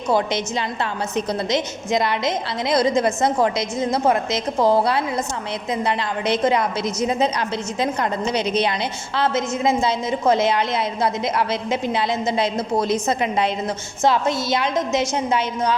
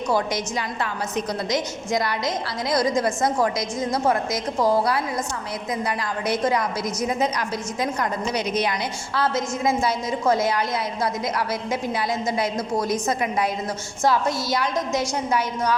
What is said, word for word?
കോട്ടേജിലാണ് താമസിക്കുന്നത്. ജെറാഡ് അങ്ങനെ ഒരു ദിവസം കോട്ടേജിൽ നിന്ന് പുറത്തേക്ക് പോകാനുള്ള സമയത്ത് എന്താണ് അവിടേക്ക് ഒരു അപരിചിതൻ അപരിചിതൻ കടന്നു വരികയാണ്. ആ അപരിചിതൻ എന്തായിരുന്നു, ഒരു കൊലയാളിയായിരുന്നു. അതിൻ്റെ അവരുടെ പിന്നാലെ എന്തുണ്ടായിരുന്നു, പോലീസൊക്കെ ഉണ്ടായിരുന്നു. സോ അപ്പോൾ ഇയാളുടെ ഉദ്ദേശം എന്തായിരുന്നു, ആ